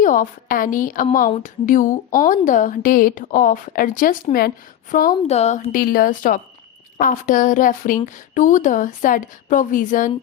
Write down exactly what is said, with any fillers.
of any amount due on the date of adjustment from the dealer stop. After referring to the said provision